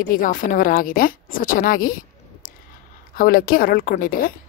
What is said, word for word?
ಇದೀಗ half an hour ಆಗಿದೆ. So ಚೆನ್ನಾಗಿ ಅವಲಕ್ಕಿ ಅರಳ್ಕೊಂಡಿದೆ.